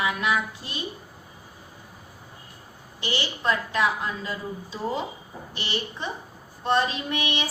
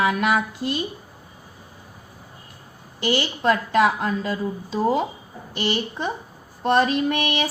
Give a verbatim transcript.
नाखी एक बट्टा under root दो एक परिमेय